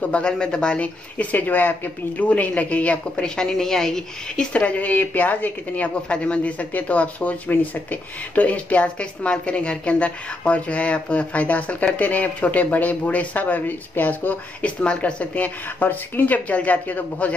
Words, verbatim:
तो बगल में दबा लें। इससे जो है आपके लू नहीं लगेगी, आपको परेशानी नहीं आएगी। इस तरह जो है ये प्याज है कितनी आपको फायदेमंद दे सकती है तो आप सोच भी नहीं सकते। तो इस प्याज का इस्तेमाल करें घर के अंदर और जो है आप फ़ायदा हासिल करते रहें। छोटे बड़े बूढ़े सब इस प्याज को इस्तेमाल कर सकते हैं। और स्किन जब जल जाती है तो बहुत